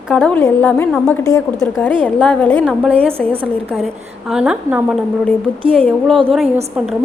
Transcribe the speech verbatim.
கடவுள் எல்லாமே நம்மக்கிட்டேயே கொடுத்துருக்காரு, எல்லா வேலையும் நம்மளையே செய்ய சொல்லியிருக்காரு. ஆனால் நம்ம நம்மளுடைய புத்தியை எவ்வளோ தூரம் யூஸ் பண்ணுறோமோ